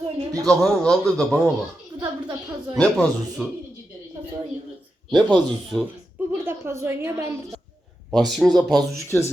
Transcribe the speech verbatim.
Bir kafanı kaldır da bana bak. Bu da burada paz oynuyor. Ne pazusu? Paz oynuyor. Ne pazusu? Bu burada paz oynuyor, ben burada. Başımıza pazucu kesin.